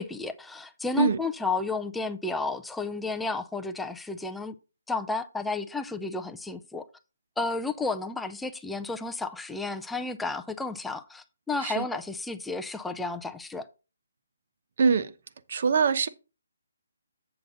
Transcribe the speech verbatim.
比。节能嗯，空调用电表测用电量或者展示节能账单，大家一看数据就很幸福。呃，如果能把这些体验做成小实验，参与感会更强。那还有是，哪些细节适合这样展示？嗯，除了